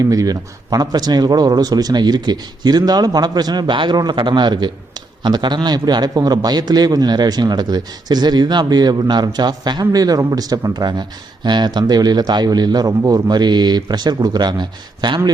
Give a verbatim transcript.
நிம்மதி வேணும். பணப்பிரச்சனைகள் கூட ஓரளவு சொல்யூஷனாக இருக்குது. இருந்தாலும் பணப்பிரச்சனை பேக்ரவுண்டில் கடனாக இருக்குது. அந்த கடன்லாம் எப்படி அடைப்போங்கிற பயத்திலே கொஞ்சம் நிறைய விஷயங்கள் நடக்குது. சரி சரி இதுதான் அப்படி அப்படின்னு ஆரம்பித்தா ஃபேமிலியில் ரொம்ப டிஸ்டர்ப் பண்ணுறாங்க. தந்தை வழியில் தாய் வழியில் ரொம்ப ஒரு மாதிரி ப்ரெஷர் கொடுக்குறாங்க. ஃபேமிலி